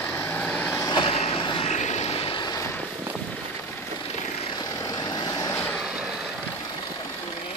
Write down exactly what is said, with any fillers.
(no speech)